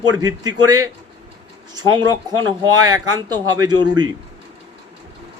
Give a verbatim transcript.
উপর ভিত্তি করে সংরক্ষণ হওয়া একান্তভাবে জরুরি।